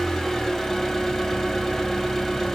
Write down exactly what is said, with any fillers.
(no speech)